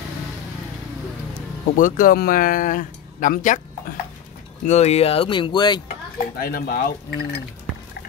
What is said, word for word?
Một bữa cơm đậm chất người ở miền quê, miền Tây Nam Bộ. Ừ.